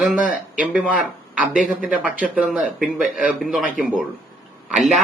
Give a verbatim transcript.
നിന്ന് എം പിമാർ അദ്ദേഹത്തിന്റെ പക്ഷത്ത് നിന്ന് പിന്തുണയ്ക്കുമ്പോൾ അല്ല